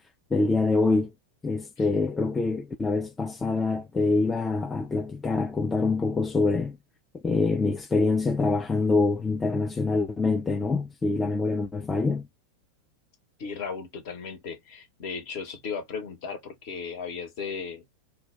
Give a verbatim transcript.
del día de hoy. Este, creo que la vez pasada te iba a, a platicar, a contar un poco sobre eh, mi experiencia trabajando internacionalmente, ¿no? Si la memoria no me falla. Sí, Raúl, totalmente. De hecho, eso te iba a preguntar porque habías de